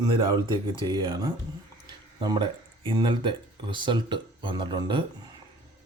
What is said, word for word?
ഇന്ന് രാവിലത്തേക്ക് ചെയ്യുകയാണ്. നമ്മുടെ ഇന്നലത്തെ റിസൾട്ട് വന്നിട്ടുണ്ട്.